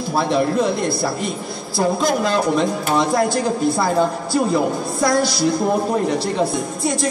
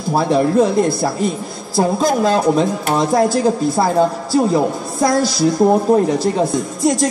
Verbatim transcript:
团的热烈响应。总共呢，我们呃在这个比赛呢就有三十多队的这个借这。